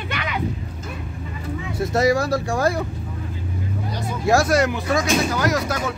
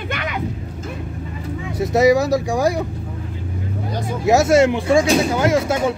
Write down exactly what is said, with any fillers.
Se está llevando el caballo. Ya se demostró que este caballo está golpeado.